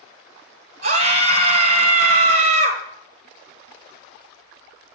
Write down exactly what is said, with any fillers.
(no speech)